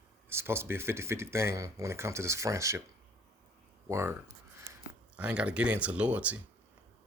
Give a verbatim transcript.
it's supposed to be a fifty-fifty thing when it comes to this friendship. Word. I ain't got to get into loyalty.